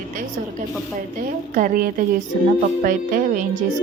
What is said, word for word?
అయితే సొరకాయ పప్పు అయితే కర్రీ అయితే చేస్తున్నా. పప్పు అయితే వేయించేసి